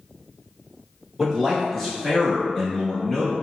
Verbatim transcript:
What life is fairer and more noble?